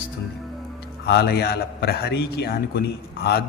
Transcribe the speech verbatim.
ఆలయాల ప్రహరీకి ఆనుకొని ఆగ్నేయ